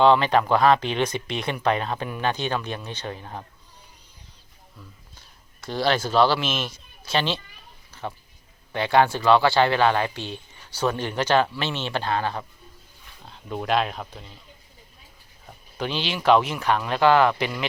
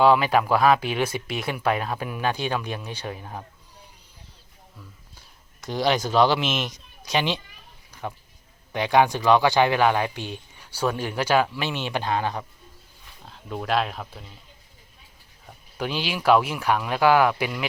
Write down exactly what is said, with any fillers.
ก็ไม่ต่ำกว่าห้าปีหรือสิบปีขึ้นไปนะครับเป็นหน้าที่ลำเลียงเฉยๆนะครับคืออะไรสึกล้อก็มีแค่นี้ครับแต่การสึกล้อก็ใช้เวลาหลายปีส่วนอื่นก็จะไม่มีปัญหานะครับดูได้ครับตัวนี้ครับตัวนี้ยิ่งเก่ายิ่งขังแล้วก็เป็นเม็